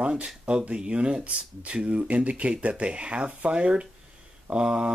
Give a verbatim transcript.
front of the units to indicate that they have fired. Um,